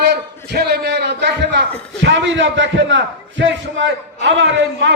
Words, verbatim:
ছেলে মেয়েরা দেখে না, স্বামীরা দেখে না, সেই সময় আমার এই